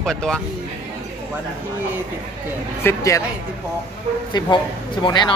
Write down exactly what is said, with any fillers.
เปิดตัววันที่สิบเจ็ดสิบเจ็ดสิบหกสิบหกสิบหกแน่นอน